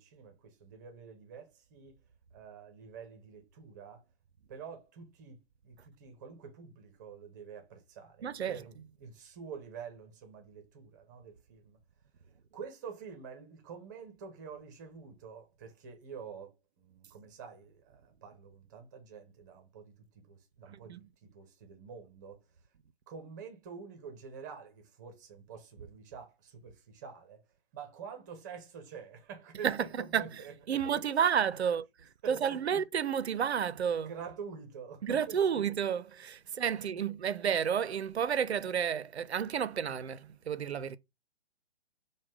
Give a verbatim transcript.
Il cinema è questo, deve avere diversi uh, livelli di lettura, però tutti, tutti, qualunque pubblico lo deve apprezzare. Ma certo. Il suo livello, insomma, di lettura, no, del film. Questo film, il commento che ho ricevuto, perché io, come sai, eh, parlo con tanta gente da un po' di tutti i posti, da un po' di tutti i posti del mondo, commento unico generale, che forse è un po' superficiale, ma quanto sesso c'è? Immotivato, totalmente immotivato. Gratuito. Gratuito. Senti, in- è vero, in Povere Creature, eh, anche in Oppenheimer, devo dire la verità.